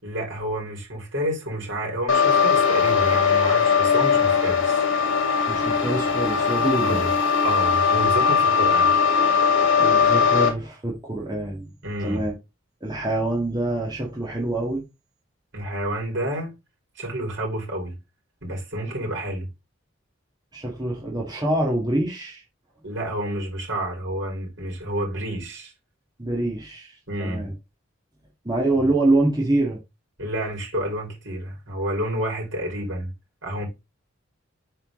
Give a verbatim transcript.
لأ، هو مش مفترس ومش عا هو مش مفترس تقريبًا يعني ما أعرفش، بس هو مش مفترس. مش مفترس خالص، هو غير البر. آه، وذكر في القرآن. واتذكر في القرآن. إمم. تمام. الحيوان ده شكله حلو أوي؟ الحيوان ده شكله يخوّف أوي، بس ش ممكن يبقى حلو. شكله يخ ده بشعر وبريش؟ لأ، هو مش بشعر، هو م مش هو بريش. بريش. إمم. تمام. مع إيه هو له ألوان كتيرة؟ لأ، مش له ألوان كتيرة، هو لون واحد تقريبًا، أهو.